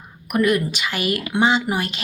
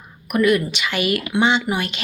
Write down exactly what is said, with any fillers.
คนอื่นใช้มากน้อยแค่